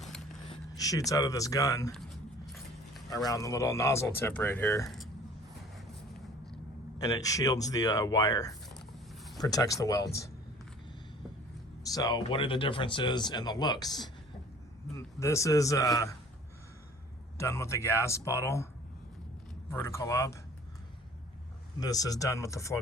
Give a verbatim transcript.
shoots out of this gun around the little nozzle tip right here, and it shields the uh, wire, protects the welds. So what are the differences in the looks? This is uh, done with the gas bottle, vertical up. This is done with the flow